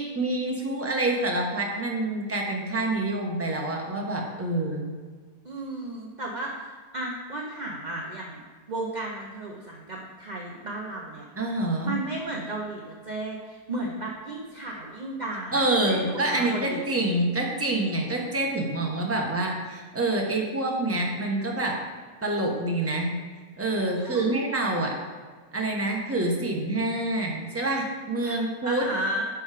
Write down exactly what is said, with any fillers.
มีชู้อะไรสารพัดมันกลายเป็นค่านิยมไปแล้วอะว่าแบบเอออืมแต่ว่าอ่ะว่านถามอ่ะอย่างวงการบันเทิงอุตสาหกรรมไทยบ้านเราเนี่ยอ่าฮะมันไม่เหมือนเกาหลีนะเจ้เหมือนแบบยิ่งฉาวยิ่งดังเอออ่ะเจ้รู้ก็อันนี้สึกว่าอย่างนี้ก็จริงก็จริงไงก็เจ๊ถึงมองว่าแบบว่าเออไอ้พวกเนี้ยมันก็แบบตลกดีนะเออคือให้เราอะอะไรนะถือศีลห้าใช่ป่ะเมืองพุทธอ่าฮะ